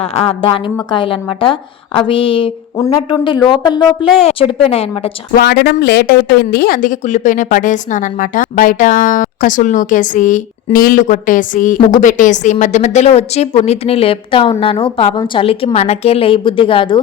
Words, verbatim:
దానిమ్మకాయలు అనమాట. అవి ఉన్నట్టుండి లోపల లోపలే చెడిపోయినాయి అనమాట. వాడడం లేట్ అయిపోయింది, అందుకే కుళ్ళిపోయినాయి, పడేసినాను అనమాట. బయట కసులు నూకేసి నీళ్లు కొట్టేసి ముగ్గు పెట్టేసి మధ్య మధ్యలో వచ్చి పునీతిని లేపుతా ఉన్నాను. పాపం చలికి మనకే లేయి బుద్ధి కాదు.